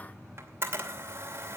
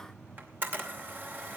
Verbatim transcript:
(no speech)